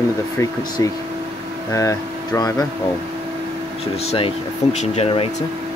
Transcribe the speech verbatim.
Another frequency uh, driver, or should I say a function generator.